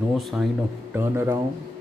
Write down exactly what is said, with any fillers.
No sign of turnaround.